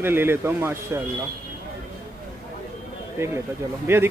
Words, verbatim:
ले लेता हूँ माशाल्लाह, देख लेता। चलो भैया